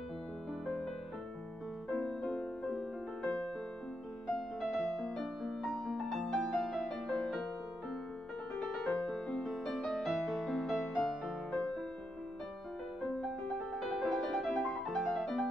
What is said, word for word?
(no speech)